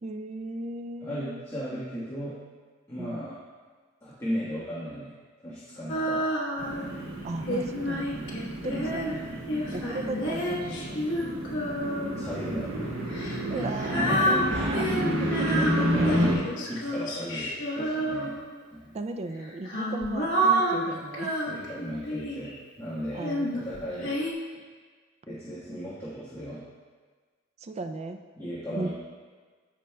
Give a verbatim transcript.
あるっええちゃあるけど、うん。まあ、買ってみないとわかんないね。その質感だから。あ、まあそうだよね。でもさ、お風呂場とか掃除しない？されるだろう。うわいつからされる。ー、ダメだよね。リズム感がないといけないね。それからもいけるいける。なので、おあ、互い別々に持っとこう、それは。そうだね。入れ替わり。